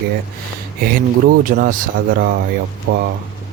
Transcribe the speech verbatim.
ಏನ್ ಗುರು ಜನ ಸಾಗರ ಯಪ್ಪ.